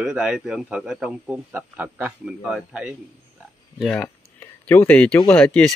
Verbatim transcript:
Ở đây tượng Phật ở trong cuốn tập Phật á, mình coi thấy. Dạ. Chú thì chú có thể chia sẻ